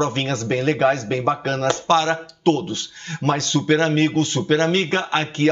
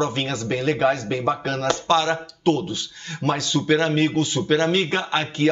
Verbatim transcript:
provinhas bem legais, bem bacanas para todos. Mas super amigo, super amiga, aqui